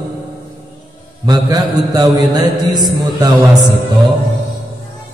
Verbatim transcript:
maka utawi najis mutawasito